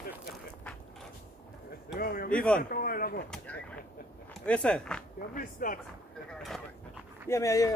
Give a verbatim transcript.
Ivan. Wer ist er? Ja, Mist. Ja, mehr hier.